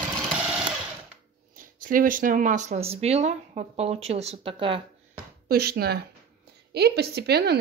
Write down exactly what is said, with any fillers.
Сливочное масло взбила. Вот получилась вот такая пышная. И постепенно